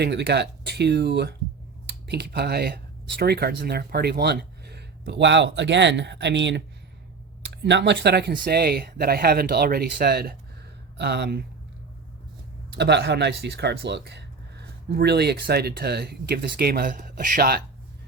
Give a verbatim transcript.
that we got two Pinkie Pie story cards in there, Party of One. But wow, again, I mean, not much that I can say that I haven't already said um, about how nice these cards look. I'm really excited to give this game a, a shot